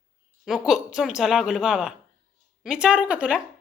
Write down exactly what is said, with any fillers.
नको चमचा लागल बाबा. मी चारू का तुला?